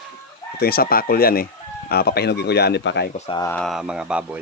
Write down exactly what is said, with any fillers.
Ito yung sapakol yan eh. Uh, papahinugin ko yan, ipakain ko sa mga baboy.